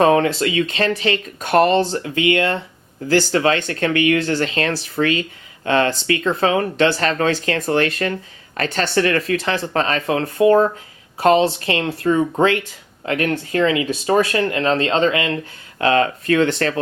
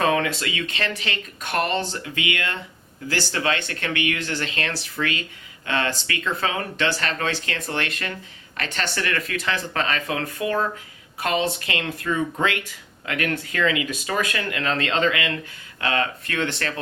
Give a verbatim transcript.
phone, so you can take calls via this device. It can be used as a hands-free uh, speakerphone. Does have noise cancellation. I tested it a few times with my iPhone four. Calls came through great. I didn't hear any distortion, and on the other end, a uh, few of the samples